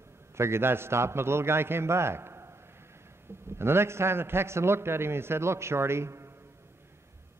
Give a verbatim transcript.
Figured that stopped him, but the little guy came back. And the next time the Texan looked at him, he said, "Look, Shorty,